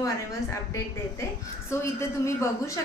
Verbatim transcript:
अरायवल्स update देते. So इथे तुम्ही बघू शकता